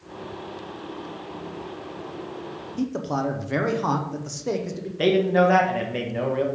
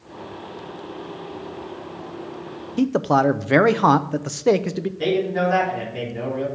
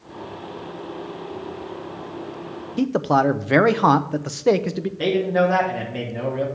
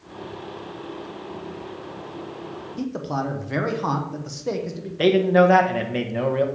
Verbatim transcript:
Heat the platter very hot that the steak is to be... They didn't know that, and it made no real